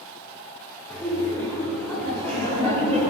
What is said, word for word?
(no speech)